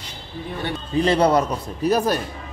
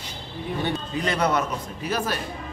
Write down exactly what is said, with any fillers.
Relay ব্যবহার করছে, ঠিক আছে।